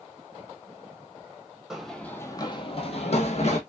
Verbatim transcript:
(no speech)